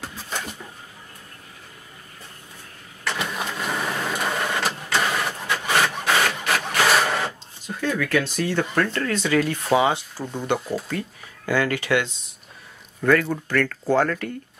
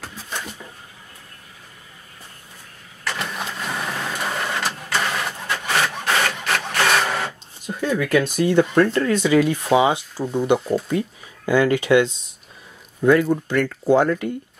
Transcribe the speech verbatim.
So here we can see the printer is really fast to do the copy, and it has very good print quality.